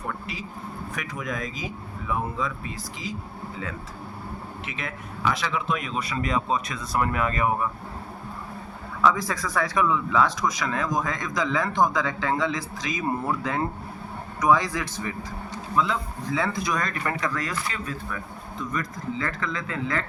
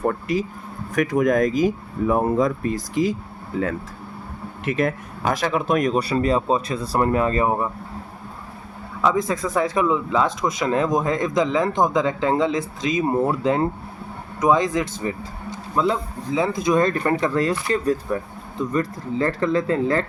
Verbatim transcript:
Forty fit हो जाएगी longer piece की लेंथ। ठीक है, आशा करता हूँ ये क्वेश्चन भी आपको अच्छे से समझ में आ गया होगा। अब इस एक्सरसाइज का लास्ट क्वेश्चन है, वो है if the length of the rectangle is three more than twice its width. मतलब लेंथ जो है डिपेंड कर रही है उसके विड्थ पर, तो विड्थ लेट कर लेते हैं, लेट